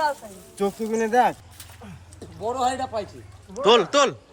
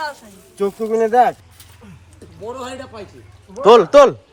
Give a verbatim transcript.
চোখ তো গুনে দেখ বড় হাইটা পাইছি তোল তোল